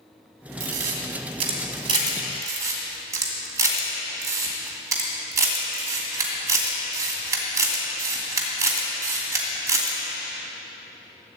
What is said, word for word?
(no speech)